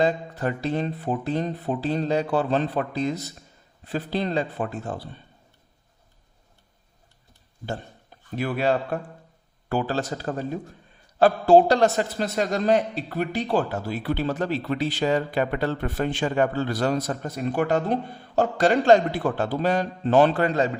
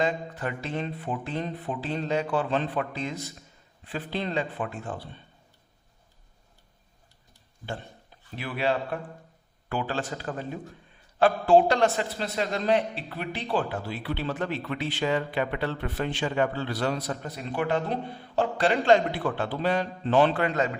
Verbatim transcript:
lakh, thirteen, fourteen, fourteen lakh or one forty is fifteen lakh forty thousand. Done. ये हो गया आपका total asset का value. अब टोटल असेट्स में से अगर मैं इक्विटी को हटा दूं, इक्विटी मतलब equity share capital, preference share capital, reserve and surplus, इनको हटा दूं और करंट लायबिलिटी को हटा दूं, मैं नॉन करंट लायबिलिटी